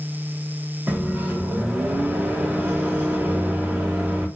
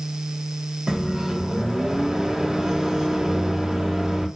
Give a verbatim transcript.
(no speech)